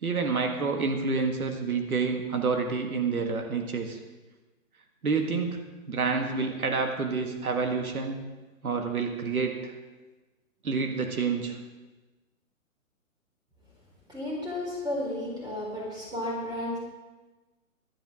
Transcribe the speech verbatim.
Even micro influencers will gain authority in their uh, niches. Do you think brands will adapt to this evolution or will create lead the change? Creators will lead, uh, but smart brands